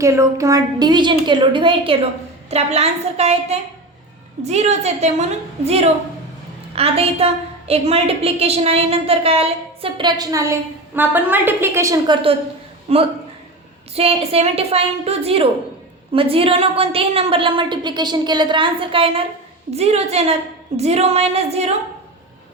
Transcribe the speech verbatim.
केलो किंवा डिव्हिजन केलो, डिवाईड केलो तर आपला आन्सर काय येते झिरोच येते, म्हणून झिरो. आता इथं एक मल्टिप्लिकेशन आणि नंतर काय आले सबट्रॅक्शन आले. मग आपण मल्टिप्लिकेशन करतो, मग से सेवन्टी फाय इंटू झिरो, मग झिरोनं कोणत्याही नंबरला मल्टिप्लिकेशन केलं तर आन्सर काय येणार झिरोच येणार. Zero minus zero